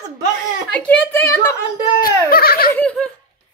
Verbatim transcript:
the button. I can't stay on the under.